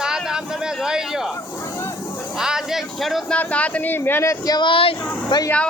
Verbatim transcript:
આ દામ તમે જોઈ લો, આ જે ખેડૂતના તાતની મહેનત કહેવાય. ભાઈ